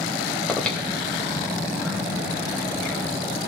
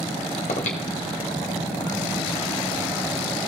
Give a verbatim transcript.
(no speech)